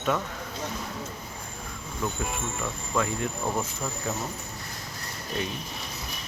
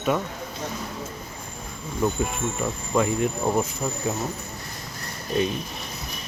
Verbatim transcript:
টা লোকেশনটা বাহিরের অবস্থা কেমন এই